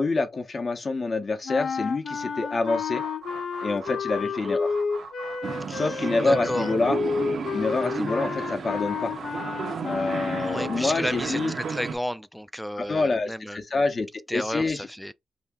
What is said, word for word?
eu la confirmation de mon adversaire, c'est lui qui s'était avancé et en fait, il avait fait une erreur. Sauf qu'une erreur à ce D'accord. niveau-là une erreur à ce niveau-là, en fait, ça pardonne pas. Oui, Heu, puisque moi, la j'ai mise est dit très, très grande, donc ah non, heu, là, même, c'est c'est heu, ça, j'ai une été petite erreur, aissé, ça j'ai fait